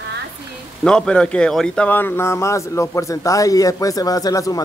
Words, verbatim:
Ah, sí. No, pero es que ahorita van nada más los porcentajes y después se va a hacer la suma.